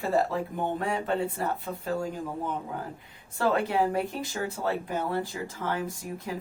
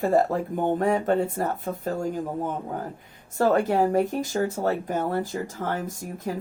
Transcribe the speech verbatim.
for that like moment, but it's not fulfilling in the long run. So again, making sure to like balance your time so you can